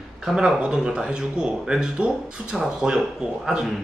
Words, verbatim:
카메라가 모든 걸 다 해주고 렌즈도 수차가 거의 없고 아주 음.